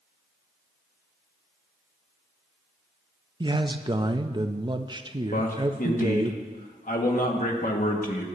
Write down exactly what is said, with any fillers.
He has dined and lunched here well, every indeed, day. I will not break my word to you.